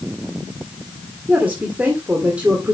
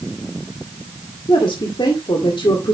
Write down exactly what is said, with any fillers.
Let us be thankful that you are